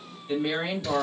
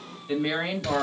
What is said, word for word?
The Marion Bar